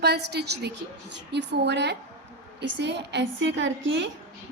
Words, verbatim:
पर स्टिच देखिए ये फोर है, इसे ऐसे करके